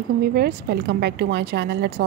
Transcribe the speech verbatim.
Viewers, welcome back to my channel. Let's